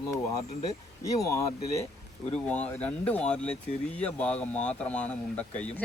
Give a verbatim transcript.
ഒരു വാർഡുണ്ട്. ഈ വാർഡിലെ ഒരു രണ്ട് വാർഡിലെ ചെറിയ ഭാഗം മാത്രമാണ് മുണ്ടക്കൈയും